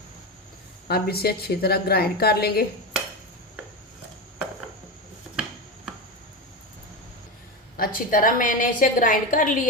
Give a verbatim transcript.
अब इसे अच्छी तरह ग्राइंड कर लेंगे। अच्छी तरह मैंने इसे ग्राइंड कर लिया।